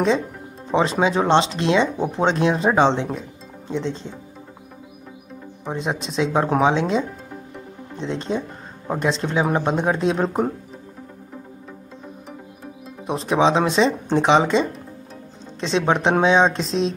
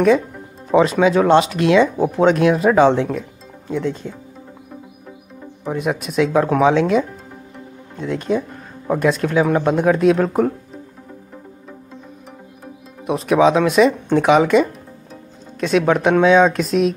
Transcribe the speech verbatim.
और इसमें जो लास्ट घी है वो पूरा घी से डाल देंगे, ये देखिए, और इसे अच्छे से एक बार घुमा लेंगे, ये देखिए। और गैस की फ्लेम हमने बंद कर दी है बिल्कुल। तो उसके बाद हम इसे निकाल के किसी बर्तन में या किसी